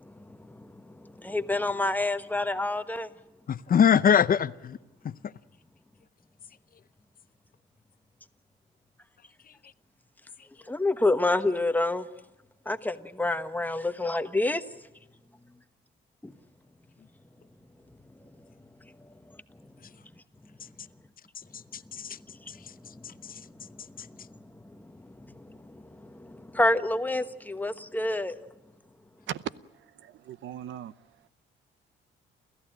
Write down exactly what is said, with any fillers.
He been on my ass about it all day. Let me put my hood on. I can't be riding around looking like this. Kurt Lewinsky, what's good? What's going on?